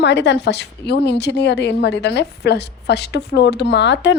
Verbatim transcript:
ಮಾಡಿದ್ದಾನೆ ಫಸ್ಟ್ ಇವ್ನು ಇಂಜಿನಿಯರ್ ಏನು ಮಾಡಿದ್ದಾನೆ ಫ್ಲಶ್ ಫಸ್ಟ್ ಫ್ಲೋರ್ದು ಮಾತ್ರ